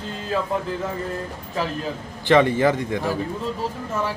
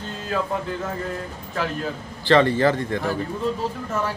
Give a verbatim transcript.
ਕੀ ਆਪਾਂ ਦੇ ਦਾਂਗੇ ਚਾਲੀ ਹਜ਼ਾਰ ਚਾਲੀ ਹਜ਼ਾਰ ਦੀ ਦੇ ਦੋਗੇ। ਉਦੋਂ ਦੁੱਧ ਅਠਾਰਾਂ